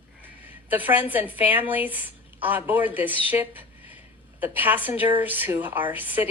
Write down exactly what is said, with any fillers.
The friends and families on board this ship, the passengers who are sitting